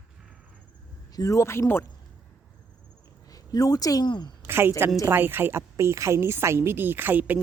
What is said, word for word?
รวบให้หมดรู้จริงใครจันไรใครอัปปีใครนิสัยไม่ดีใครเป็น